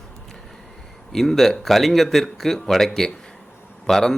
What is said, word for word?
இந்த கலிங்கத்திற்கு வடக்கே பரந்த